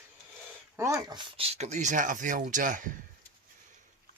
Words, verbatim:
Right, I've just got these out of the old uh,